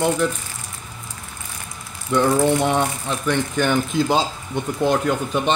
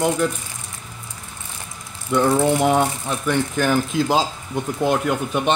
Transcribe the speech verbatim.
smoke it. The aroma, I think, can keep up with the quality of the tobacco.